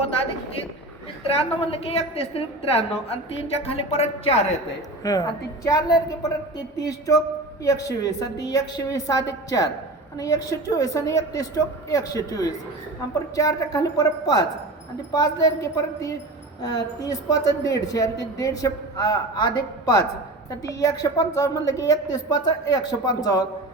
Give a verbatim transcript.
अधिक तीन त्र्याण्णव म्हणलं की एकतीस त्र्याण्णव आणि तीनच्या खाली परत चार येते आणि ती चार लागली की परत ती तीस चौक एकशे वीस आणि ती एकशे वीस अधिक चार आणि एकशे चोवीस आणि एकतीस चौक एकशे चोवीस आणि परत चारच्या खाली परत पाच आणि ती पाच लागली की परत ती तीस पाच आणि दीडशे आणि ती दीडशे अधिक पाच तर ती एकशे पंचावन्न म्हणलं की एकतीस पाच एकशे पंचावन्न